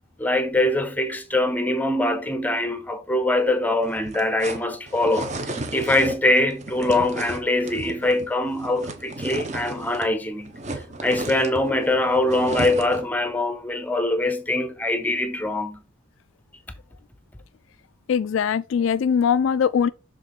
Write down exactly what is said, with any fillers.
Like there is a fixed uh, minimum bathing time approved by the government that I must follow. If I stay too long, I'm lazy. If I come out quickly, I'm unhygienic. I swear, no matter how long I bath, my mom will always think I did it wrong. Exactly. I think mom are the only